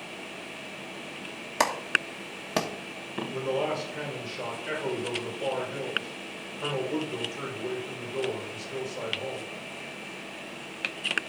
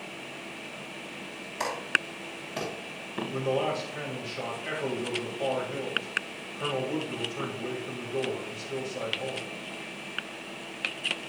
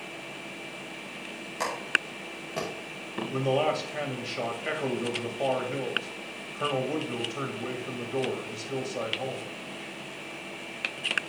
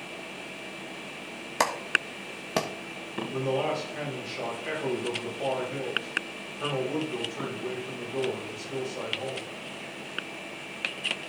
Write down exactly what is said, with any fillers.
When the last cannon shot echoed over the far hills, Colonel Woodville turned away from the door of his hillside home.